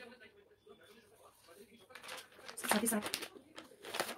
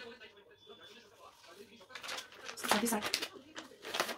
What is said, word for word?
Sabi sa